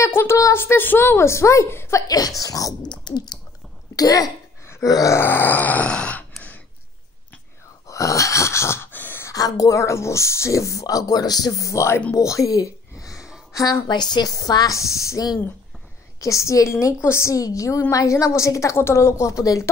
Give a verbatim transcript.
É controlar as pessoas. Vai, vai. Que? Agora você, agora você vai morrer. Ah, vai ser facinho. Que se ele nem conseguiu, imagina você que tá controlando o corpo dele.